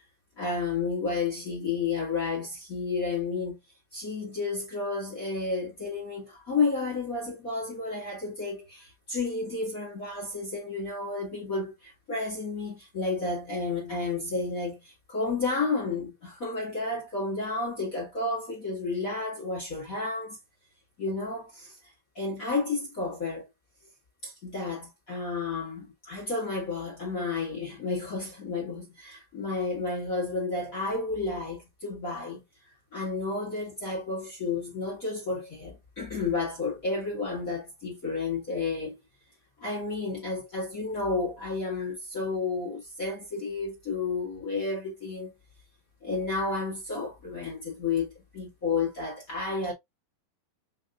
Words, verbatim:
Um, meanwhile, she arrives here. I mean, she just crossed, uh, telling me, "Oh my God, it was impossible. I had to take three different buses, and you know, the people pressing me like that." And I am saying, like, "Calm down. Oh my God, calm down. Take a coffee. Just relax. Wash your hands. You know." And I discovered that um, I told my boss, uh, my my husband, my boss, my my husband that I would like to buy another type of shoes, not just for her, but for everyone that's different. Uh, I mean, as as you know, I am so sensitive to everything, and now I'm so prevented with people that I